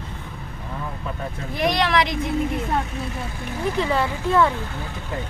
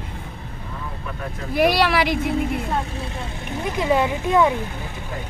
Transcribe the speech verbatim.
पता चल यही हमारी जिंदगी साथ में जाती है। क्लैरिटी आ रही है।